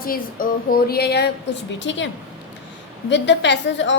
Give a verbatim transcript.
चीज़ हो रही है या कुछ भी, ठीक है। With the passage of